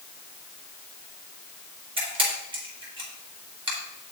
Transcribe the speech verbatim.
(no speech)